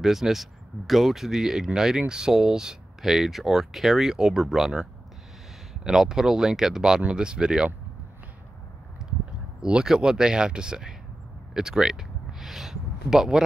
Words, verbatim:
business, go to the Igniting Souls page or Carrie Oberbrunner, and I'll put a link at the bottom of this video. Look at what they have to say. It's great. But what